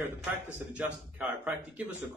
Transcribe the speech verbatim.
The practice of adjusted chiropractic. Give us a